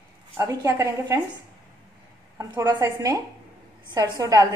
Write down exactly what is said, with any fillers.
अभी क्या करेंगे फ्रेंड्स, हम थोड़ा सा इसमें सरसों डाल